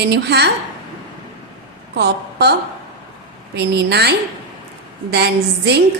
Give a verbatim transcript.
Then you have copper, twenty-nine, then zinc,